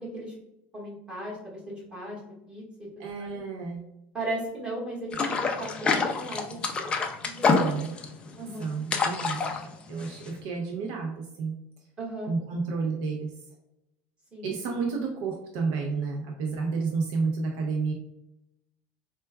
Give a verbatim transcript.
Que aqueles comem pasta, pasta de pasta, pizza e tudo mais. É. Parece que não, mas eles não passam nada. Uhum. Eu, achei, eu fiquei admirada, assim, com Aham. o controle deles. Sim. Eles são muito do corpo também, né, apesar deles não ser muito da academia